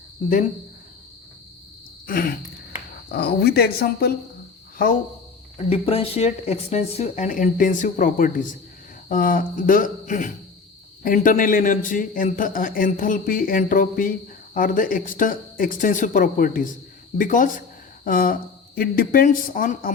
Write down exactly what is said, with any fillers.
Then uh, with example, how differentiate extensive and intensive properties. Uh, the internal energy, enth uh, enthalpy, entropy are the ext extensive properties, because uh, it depends on